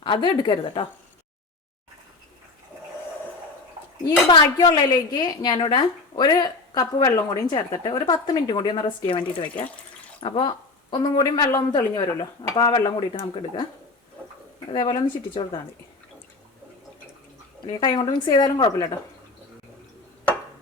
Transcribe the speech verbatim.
അത് എടുക്കരുത് കേട്ടോ. ഈ ബാക്കിയുള്ളതിലേക്ക് ഞാനിവിടെ ഒരു കപ്പ് വെള്ളം കൂടിയും ചേർത്തിട്ട് ഒരു പത്ത് മിനിറ്റ് കൂടി ഒന്ന് റെസ്റ്റ് ചെയ്യാൻ വേണ്ടിയിട്ട് വയ്ക്കാം. അപ്പോൾ ഒന്നും കൂടിയും വെള്ളം ഒന്ന് തെളിഞ്ഞ് വരുമല്ലോ. അപ്പോൾ ആ വെള്ളം കൂടിയിട്ട് നമുക്ക് എടുക്കാം. അതേപോലെ ഒന്ന് ചുറ്റിച്ച് കൊടുത്താൽ മതി. അല്ലെങ്കിൽ കൈ കൊണ്ട് മിക്സ് ചെയ്താലും കുഴപ്പമില്ല കേട്ടോ.